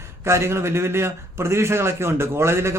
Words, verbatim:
കാര്യങ്ങൾ വലിയ വലിയ പ്രതീക്ഷകളൊക്കെ ഉണ്ട്. കോളേജിലൊക്കെ